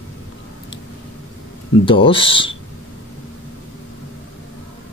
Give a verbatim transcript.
dos,